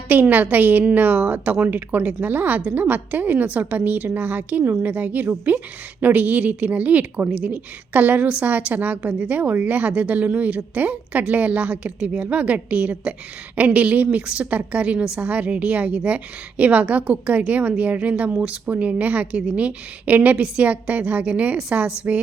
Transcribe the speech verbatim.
ಮತ್ತು ಇನ್ನರ್ಧ ಏನು ತೊಗೊಂಡಿಟ್ಕೊಂಡಿದ್ನಲ್ಲ ಅದನ್ನು ಮತ್ತೆ ಇನ್ನೊಂದು ಸ್ವಲ್ಪ ನೀರನ್ನು ಹಾಕಿ ನುಣ್ಣದಾಗಿ ರುಬ್ಬಿ ನೋಡಿ ಈ ರೀತಿಯಲ್ಲಿ ಇಟ್ಕೊಂಡಿದ್ದೀನಿ. ಕಲರು ಸಹ ಚೆನ್ನಾಗಿ ಬಂದಿದೆ, ಒಳ್ಳೆ ಹದದಲ್ಲೂ ಇರುತ್ತೆ. ಕಡಲೆ ಎಲ್ಲ ಹಾಕಿರ್ತೀವಿ ಅಲ್ವಾ, ಗಟ್ಟಿ ಇರುತ್ತೆ. ಆ್ಯಂಡ್ ಇಲ್ಲಿ ಮಿಕ್ಸ್ಡ್ ತರಕಾರಿನೂ ಸಹ ರೆಡಿ ಆಗಿದೆ. ಇವಾಗ ಕುಕ್ಕರ್ಗೆ ಒಂದು ಎರಡರಿಂದ ಮೂರು ಸ್ಪೂನ್ ಎಣ್ಣೆ ಹಾಕಿದ್ದೀನಿ. ಎಣ್ಣೆ ಬಿಸಿ ಆಗ್ತಾ ಇದ್ದ ಹಾಗೆಯೇ ಸಾಸಿವೆ,